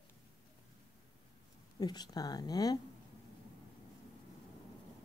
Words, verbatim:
üç tane